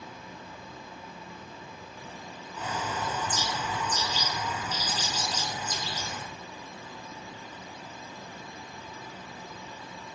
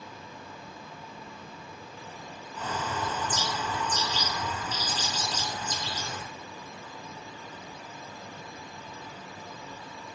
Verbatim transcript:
(no speech)